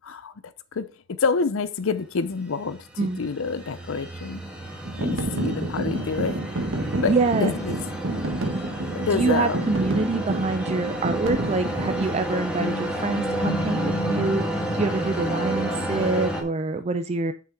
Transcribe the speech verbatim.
Oh, that's good. It's always nice to get the kids involved to Mm. do the decoration and see them how they do it. But this Yes. is Do there's, you have um community behind your artwork? Like, have you ever invited your friends to come paint with you? Do you ever do the wine and sit, or what is your